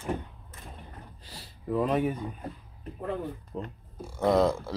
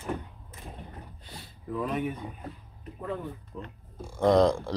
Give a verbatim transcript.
রওনা গেছি।